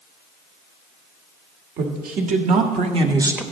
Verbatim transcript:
But he did not bring any stories.